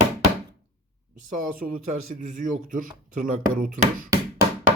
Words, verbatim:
Sağa solu tersi düzü yoktur. Tırnaklar oturur.